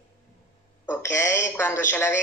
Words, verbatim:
Ok, quando ce l'avevi